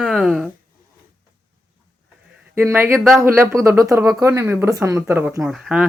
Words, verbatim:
ಹ್ಮ್ ಇನ್ ಮ್ಯಾಗಿದ್ದ ಹುಲ್ಯಪ್ಪಗೆ ದೊಡ್ಡ ತರ್ಬೇಕು ನಿಮ್ಮಿಬ್ರು ಸಣ್ಣ ತರ್ಬೇಕು ನೋಡ. ಹಾ